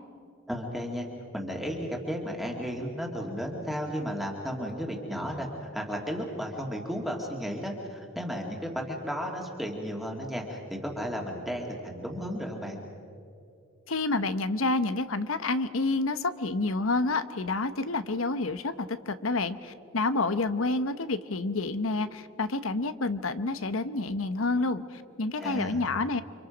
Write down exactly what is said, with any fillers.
Ô nha, mình để ý cái cảm giác mà an yên nó thường đến sau khi mà làm xong rồi những cái việc nhỏ nè, hoặc là cái lúc mà không bị cuốn vào suy nghĩ đó. Nếu mà những cái khoảnh khắc đó nó xuất hiện nhiều hơn đó nha, thì có phải là mình đang thực hành đúng hướng rồi không bạn? Khi mà bạn nhận ra những cái khoảnh khắc an yên nó xuất hiện nhiều hơn á, thì đó chính là cái dấu hiệu rất là tích cực đó bạn. Não bộ dần quen với cái việc hiện diện nè, và cái cảm giác bình tĩnh nó sẽ đến nhẹ nhàng hơn luôn. Những cái thay đổi À. nhỏ này